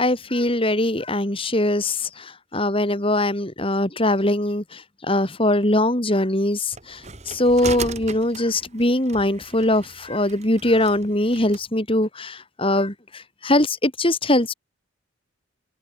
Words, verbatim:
I feel very anxious uh, whenever I'm uh, traveling uh, for long journeys. So, you know, just being mindful of uh, the beauty around me helps me to, uh, helps, it just helps